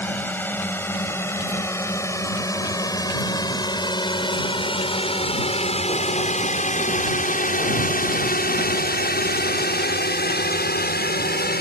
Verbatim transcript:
(no speech)